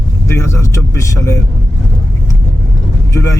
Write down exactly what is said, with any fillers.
দুই হাজার চব্বিশ সালের জুলাই